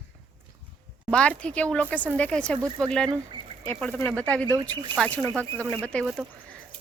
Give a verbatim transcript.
બહારથી કેવું લોકેશન દેખાય છે ભૂત બંગલાનું એ પણ તમને બતાવી દઉં છું. પાછળનો ભાગ તો તમને બતાવ્યો હતો.